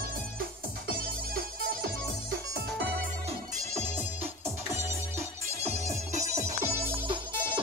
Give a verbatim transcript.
(no speech)